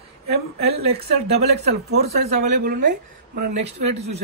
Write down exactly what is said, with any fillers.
M L XL double XL four size available ఉన్నాయి. మనం next variety చూసాం.